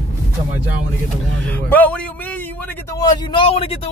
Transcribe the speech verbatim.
Talking about y'all want to get the ones or what? Bro, what do you mean you want to get the ones? You know I want to get the